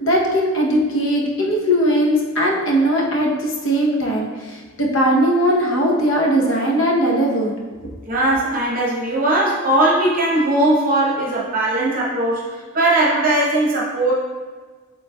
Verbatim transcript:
that can educate, influence, and annoy at the same time, depending on how they are designed and delivered. Yes, and as viewers, all we can hope for is a balanced approach where advertising support